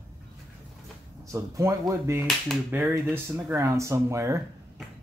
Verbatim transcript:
So the point would be to bury this in the ground somewhere